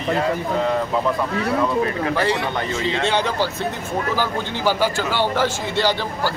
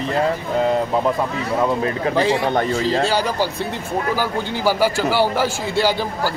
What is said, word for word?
बाबा साहब भीम राव अंबेडकर की फोटो लाई हुई है। शहीद ए आजम भगत सिंह की फोटो नाल कुछ नहीं बनता, चंगा होंदा शहीद ए आजम